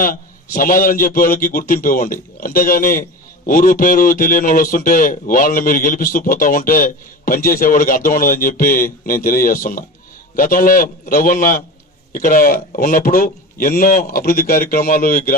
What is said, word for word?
సమాధానం చెప్పే వాళ్ళకి గుర్తింపు ఇవ్వండి. అంతేగాని ఊరు పేరు తెలియని వాళ్ళు వస్తుంటే వాళ్ళని మీరు గెలిపిస్తూ పోతా ఉంటే పనిచేసేవాడికి అర్థం ఉండదని చెప్పి నేను తెలియజేస్తున్నా. గతంలో రఘువన్న ఇక్కడ ఉన్నప్పుడు ఎన్నో అభివృద్ధి కార్యక్రమాలు